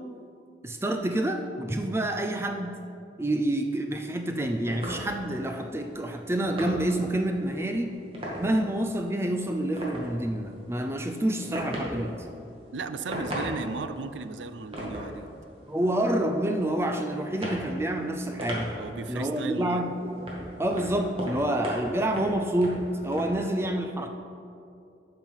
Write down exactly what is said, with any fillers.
ستارت كده وتشوف بقى اي حد يبيع في حته تاني. يعني مفيش حد لو حطينا جنب اسمه كلمه مهاري مهما وصل بيها يوصل للليفل رونالدينيو ده. ما ما شفتوش الصراحه لحد دلوقتي. لا بس انا بالنسبه لي نيمار ممكن يبقى زي رونالدينيو عادي. هو قرب منه هو عشان الوحيد اللي كان بيعمل نفس الحاجه. هو بيفري ستايل. اه بالظبط، اللي هو بيلعب وهو مبسوط، هو نازل يعمل الحركه.